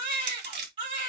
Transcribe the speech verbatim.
(no speech)